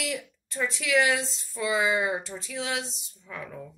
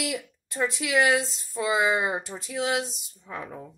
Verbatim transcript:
tortillas for tortillas. I don't know.